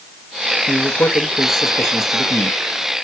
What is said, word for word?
He reported his suspicions to the community.